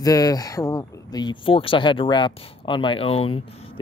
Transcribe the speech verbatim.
The, the forks I had to wrap on my own.